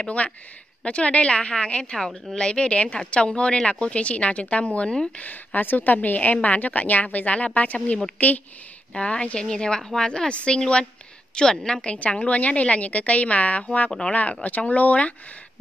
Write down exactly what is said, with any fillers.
đúng không ạ? Nói chung là đây là hàng em Thảo lấy về để em Thảo trồng thôi, nên là cô chú anh chị nào chúng ta muốn à, sưu tầm thì em bán cho cả nhà với giá là ba trăm nghìn một ki. Đó, anh chị em nhìn thấy ạ, hoa rất là xinh luôn. Chuẩn năm cánh trắng luôn nhá. Đây là những cái cây mà hoa của nó là ở trong lô đó.